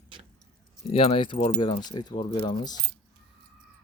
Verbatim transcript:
yana e'tibor beramiz e'tibor beramiz